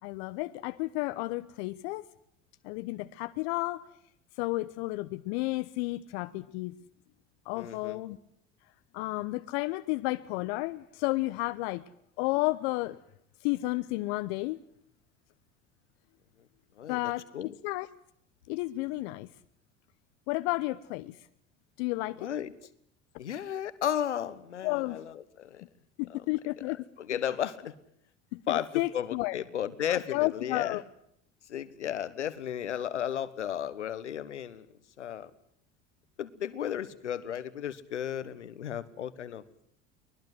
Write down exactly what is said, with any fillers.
I love it. I prefer other places. I live in the capital, so it's a little bit messy. Traffic is Mm-hmm. awful. Um, the climate is bipolar, so you have like all the seasons in one day, Oh, yeah, that's but cool. it's nice. It is really nice. What about your place? Do you like it? Right. Yeah. Oh man, I Well, love it. Oh my God. Forget about it. Five to six four for more. K-pop. Tell us Definitely, yeah. about. Six, yeah, definitely. I, lo- I love the where I live. I mean, it's uh, but the weather is good, right? The weather is good. I mean, we have all kind of